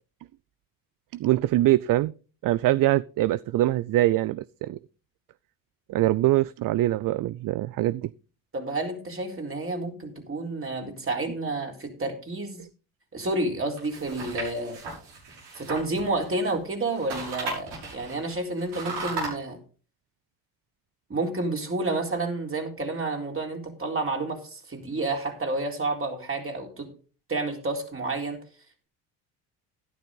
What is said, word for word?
وانت في البيت فاهم. انا مش عارف دي هيبقى استخدامها ازاي يعني، بس يعني يعني ربنا يستر علينا بقى من الحاجات دي. طب هل انت شايف ان هي ممكن تكون بتساعدنا في التركيز، سوري قصدي في ال... في تنظيم وقتنا وكده، ولا يعني انا شايف ان انت ممكن ممكن بسهولة مثلا زي ما اتكلمنا على موضوع ان انت تطلع معلومة في في دقيقة حتى لو هي صعبة او حاجة، او ت- تعمل تاسك معين.